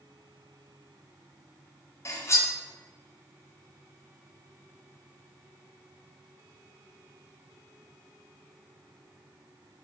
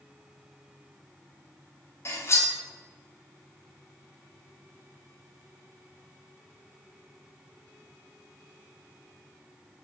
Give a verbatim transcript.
(no speech)